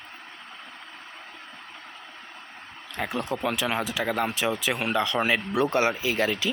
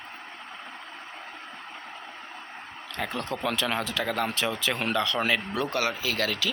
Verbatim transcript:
এক লক্ষ পঞ্চান্ন হাজার টাকা দাম চা হচ্ছে হুন্ডা হর্নেট ব্লু কালার এই গাড়িটি।